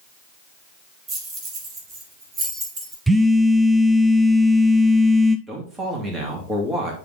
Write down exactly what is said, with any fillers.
Don't follow me now, or what?